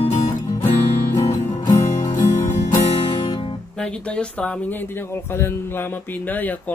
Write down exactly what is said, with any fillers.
Nakita tayo sa amin niya, hindi niya kalau kalian lama pindah ya